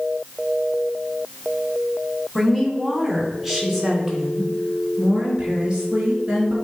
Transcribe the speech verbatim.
"Bring me water," she said again, more imperiously than before.